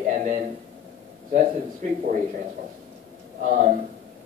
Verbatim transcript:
And then, so that's the discrete Fourier transform. Um,